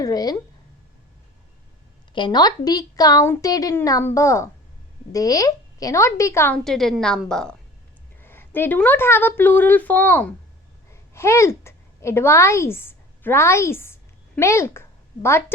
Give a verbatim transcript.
children cannot be counted in number. They cannot be counted in number. They do not have a plural form. Health, advice, rice, milk, butter.